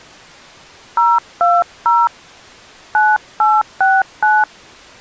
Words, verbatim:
(no speech)